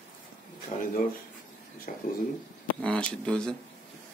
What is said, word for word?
خریدار شهدوزه بود؟ نه شهدوزه